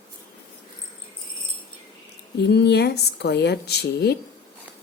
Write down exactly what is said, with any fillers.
In a square sheet,